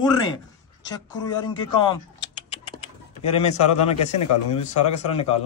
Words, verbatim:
उड़ रहे हैं। चेक करो यार इनके काम। यार मैं सारा दाना कैसे निकालूंगी, सारा का सारा निकालना